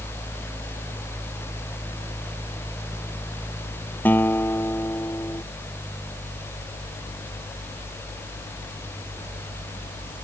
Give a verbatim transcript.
(no speech)